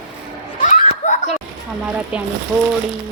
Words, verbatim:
અમારા ત્યાંની હોળી